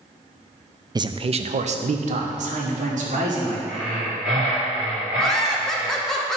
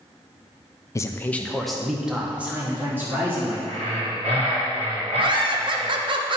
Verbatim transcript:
His impatient horse leaped on, his hind flanks rising like...